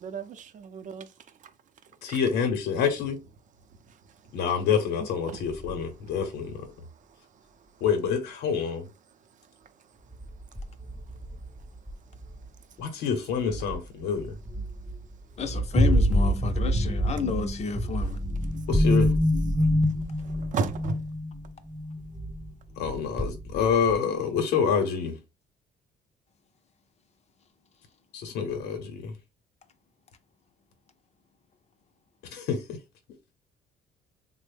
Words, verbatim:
that ever showed up. Tia Anderson. Actually, no, nah, I'm definitely not talking about Tia Fleming. Definitely not. Wait, but it, hold on. Why Tia Fleming sound familiar? That's a famous motherfucker. That shit, I know it's Tia Fleming. What's your... Oh, no. Uh, what's your I G? What's this nigga I G?